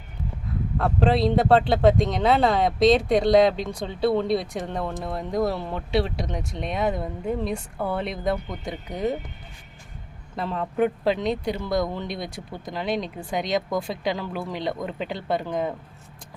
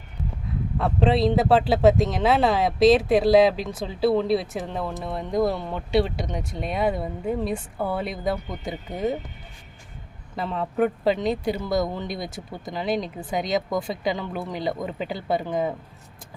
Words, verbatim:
அப்புறம் இந்த பாட்டில் பார்த்திங்கன்னா நான் பேர் தெரில அப்படின்னு சொல்லிட்டு ஊண்டி வச்சுருந்த ஒன்று வந்து ஒரு மொட்டு விட்டுருந்துச்சு இல்லையா, அது வந்து மிஸ் ஆலிவ் தான் பூத்துருக்கு. நம்ம அப்ரூட் பண்ணி திரும்ப ஊண்டி வச்சு பூத்துனாலே இன்றைக்கி சரியாக பர்ஃபெக்டான ப்ளூம் இல்லை. ஒரு பெட்டல் பாருங்கள்